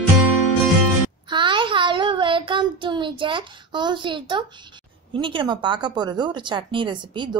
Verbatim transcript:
Hi hello welcome to மிஜர் home சீட்டோ. இன்னைக்கு நம்ம பார்க்க போறது ஒரு சட்னி ரெசிபி.